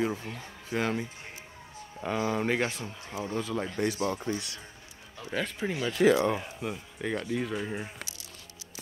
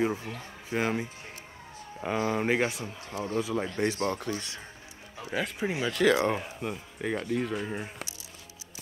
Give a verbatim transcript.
Beautiful, feel me? Um, they got some, oh, those are like baseball cleats. But that's pretty much it. Oh, look, they got these right here.